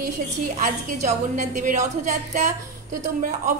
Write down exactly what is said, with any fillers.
এসেছি আজকে জগন্নাথ দেবের রথযাত্রা। তো তোমরা